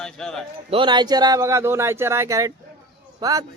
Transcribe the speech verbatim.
दोन आयचर आहे बघा, दोन आयचर आहे कॅरेट पाच